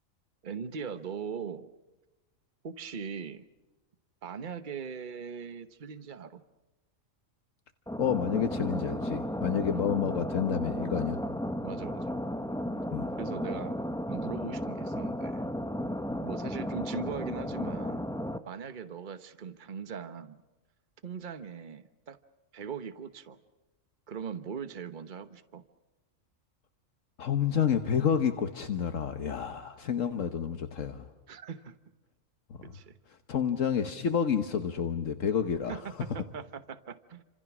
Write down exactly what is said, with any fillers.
앤디야, 너 혹시 만약에 챌린지 알아? 어, 만약에 챌린지 알지? 만약에 뭐뭐가 된다면 이거 아니야? 맞아, 맞아. 그래서 내가 한번 물어보고 싶은 게 있었는데, 뭐 사실 좀 진부하긴 하지만, 만약에 너가 지금 당장 통장에 딱 백억이 꽂혀. 그러면 뭘 제일 먼저 하고 싶어? 통장에 백억이 꽂힌다라. 야, 생각만 해도 너무 좋다, 야. 어, 그치? 통장에 십억이 있어도 좋은데 백억이라.